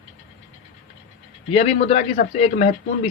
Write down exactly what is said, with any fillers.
यह भी मुद्रा की सबसे एक महत्वपूर्ण